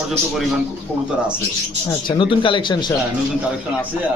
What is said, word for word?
পর্যাপ্ত পরিমাণ কবুতর আছে। আচ্ছা, নতুন কালেকশন স্যার? নতুন কালেকশন আছে।